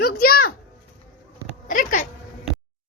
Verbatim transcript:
रुक जा। अरे कर